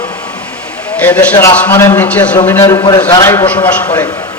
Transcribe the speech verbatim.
এদেশের আসমানের নিচে জমিনের উপরে যারাই বসবাস করে